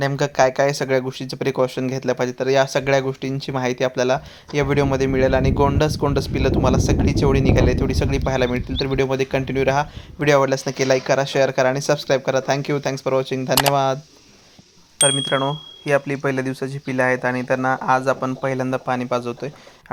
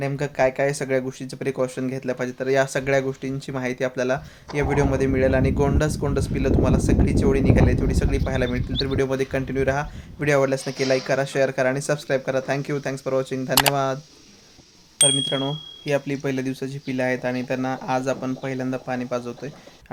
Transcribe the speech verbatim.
नेमकं काय काय सगळ्या गोष्टीचे प्रिकॉशन घेतलं पाहिजे, तर या सगळ्या गोष्टींची माहिती आपल्याला या व्हिडिओमध्ये मिळेल आणि गोंडस गोंडस पिल्लं तुम्हाला सगळी जेवढी निघाली तेवढी सगळी पाहायला मिळतील. तर व्हिडिओमध्ये कंटिन्यू राहा. व्हिडिओ आवडल्यास नक्की लाईक करा, शेअर करा आणि सबस्क्राईब करा. Thank you thanks for watching. धन्यवाद. तर मित्रांनो, ही आपली पहिल्या दिवसाची पिल्लं आहेत आणि त्यांना आज आपण पहिल्यांदा पाणी पाजवतो आहे.